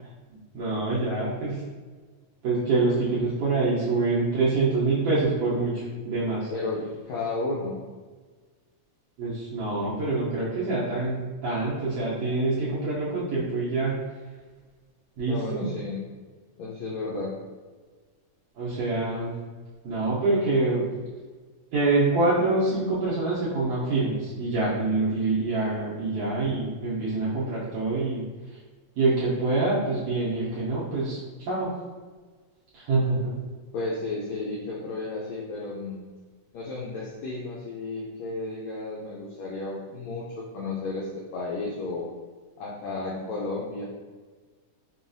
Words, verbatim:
No, ya, pues, pues que los tiquetes por ahí suben trescientos mil pesos por mucho, de más. Pero cada uno. Pues no, pero no creo que sea tan tanto, o sea, tienes que comprarlo con tiempo y ya, No, bueno, listo. sí. Entonces sí es verdad. O sea, no, pero que, que cuatro o cinco personas se pongan firmes y ya, y, y, y hagan- y ya, y empiecen a comprar todo y, y el que pueda, pues bien, y el que no, pues chao. Pues sí, sí, y que otro viaje así, pero mm, no sé, un destino así que digas, me gustaría mucho conocer este país o acá en Colombia.